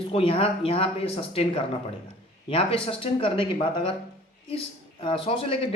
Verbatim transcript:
इसको यहाँ यहाँ पे सस्टेन करना पड़ेगा। यहाँ पे सस्टेन करने के बाद अगर इस सौ से लेकर